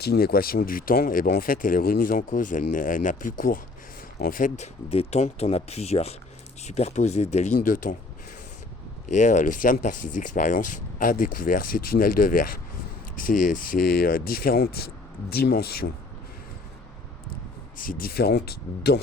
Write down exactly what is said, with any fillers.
inéquation du temps, et ben en fait elle est remise en cause, elle, elle n'a plus cours. En fait, des temps, tu en as plusieurs, superposés, des lignes de temps. Et euh, le CERN, par ses expériences, a découvert ces tunnels de verre, ces, ces euh, différentes dimensions, ces différentes densités.